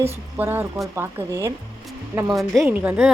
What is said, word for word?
சூப்பராக இருக்கும் அது பார்க்கவே. நம்ம வந்து இன்றைக்கி வந்து